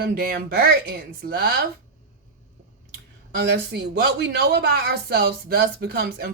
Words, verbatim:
Them damn Burtons, love. And let's see. What we know about ourselves thus becomes